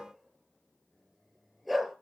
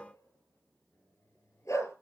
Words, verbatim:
(no speech)